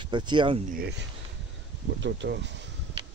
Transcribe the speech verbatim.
specjalnych, bo to to